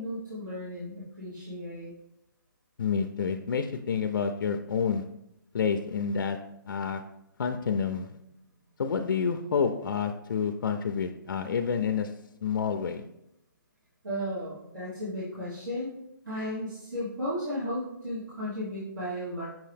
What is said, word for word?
Me too. It makes you think about your own place in that uh, continuum. So, what do you hope uh, to contribute, uh, even in a small way? Oh, that's a big question. I suppose I hope to contribute by